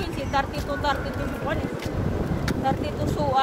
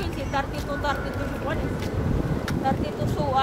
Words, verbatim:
Si Tartito, Tartito, Tartito,